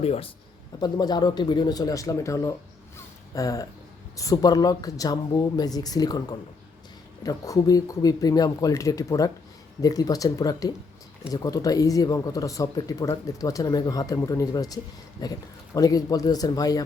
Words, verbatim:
Viewers, আপনাদের মাঝে আরও একটি ভিডিও নিয়ে চলে আসলাম। এটা হলো সুপারলক জাম্বো ম্যাজিক সিলিকন কন্ডম। এটা খুবই খুবই প্রিমিয়াম কোয়ালিটির একটি প্রোডাক্ট। দেখতেই পাচ্ছেন প্রোডাক্টটি যে কতটা ইজি এবং কতটা সফট একটি প্রোডাক্ট দেখতে পাচ্ছেন। আমি একদম হাতের মুঠো নিতে পারছি। দেখেন, অনেকে বলতে চাচ্ছেন ভাই